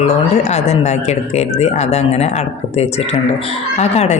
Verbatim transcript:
ഉള്ളതുകൊണ്ട് അത് ഉണ്ടാക്കിയെടുക്കരുത്. അതങ്ങനെ അടുപ്പത്ത് വെച്ചിട്ടുണ്ട്. ആ കടല